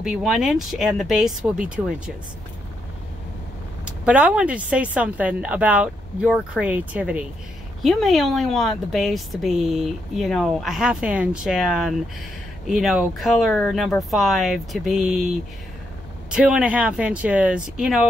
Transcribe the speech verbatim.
be one inch and the base will be two inches. But I wanted to say something about your creativity. You may only want the base to be, you know, a half inch and, you know, color number five to be two and a half inches, you know.